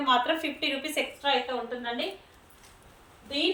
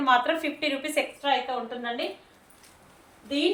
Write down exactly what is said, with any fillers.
మాత్రం fifty rupees extra అయితే ఉంటుందండి. దీని